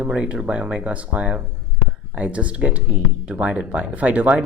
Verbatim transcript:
numerator by omega square, I just get E divided by, if I divide